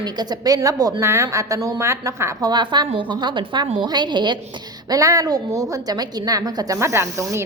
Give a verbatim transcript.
นี่ก็จะเป็นระบบน้ำอัตโนมัติเนาะค่ะเพราะว่าฟาร์มหมูของเขาเป็นฟาร์มหมูไฮเทคเวลาลูกหมูเพิ่นจะไม่กินน้ำเพิ่นก็จะมาดันตรงนี้